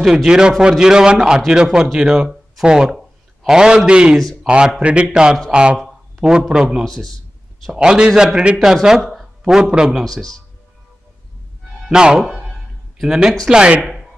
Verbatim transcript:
to zero four zero one or zero four zero four, all these are predictors of poor prognosis. So all these are predictors of poor prognosis. Now in the next slide